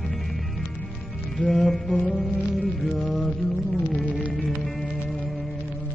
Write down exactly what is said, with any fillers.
dapat gaduh.